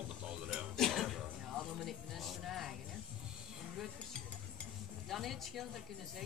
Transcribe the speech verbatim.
betalen er. Ja, dan ben ik mensen eigen. Hè. Een goed verschil. Dan heeft het scheelt, dat kunnen zeggen.